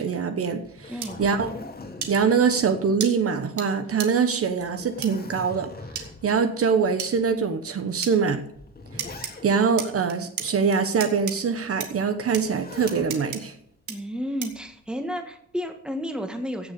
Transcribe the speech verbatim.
悬崖边，然后然后那个首都利马的话，它那个悬崖是挺高的，然后周围是那种城市嘛，然后呃悬崖下边是海，然后看起来特别的美。嗯，哎，那秘呃秘鲁他们有什么